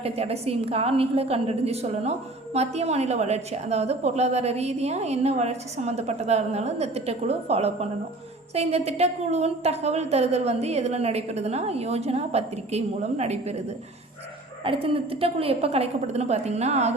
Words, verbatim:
தடசியும் காரணிகளை கண்டறிஞ்சு சொல்லணும். மத்திய மாநில வளர்ச்சி, அதாவது பொருளாதார ரீதியாக என்ன வளர்ச்சி சம்மந்தப்பட்டதாக இருந்தாலும் இந்த திட்டக்குழு ஃபாலோ பண்ணணும். ஸோ இந்த திட்டக்குழுவின் தகவல் தருதல் வந்து எதில் நடைபெறுதுன்னா யோஜனா பத்திரிகை மூலம் நடைபெறுது. அடுத்து இந்த திட்டக்குழு எப்போ கலைக்கப்படுதுன்னு பார்த்தீங்கன்னா